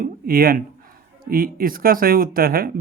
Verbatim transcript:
N. इसका सही उत्तर है